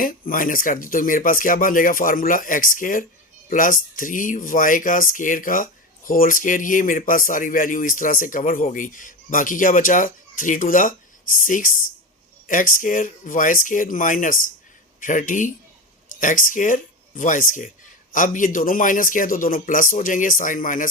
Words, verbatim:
Minus कर दी तो मेरे पास क्या बन जाएगा formula x square plus three Y का स्केयर का होल स्केयर। ये मेरे पास सारी वैल्यू इस तरह से कवर हो गई। बाकी क्या बचा three to the six x square Y square minus thirty x square Y square. अब ये दोनों माइनस किया तो दोनों प्लस हो जाएंगे, साइन माइनस